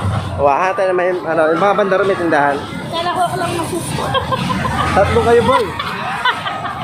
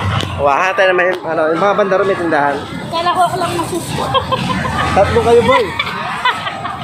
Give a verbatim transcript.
Wah, tayo naman yung, ano, yung mga bandaro may tindahan. Kala ko lang masus. Tatlo kayo, boy.